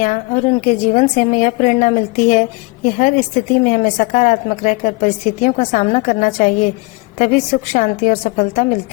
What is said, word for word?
और उनके जीवन से हमें यह प्रेरणा मिलती है कि हर स्थिति में हमें सकारात्मक रहकर परिस्थितियों का सामना करना चाहिए, तभी सुख, शांति और सफलता मिलती है।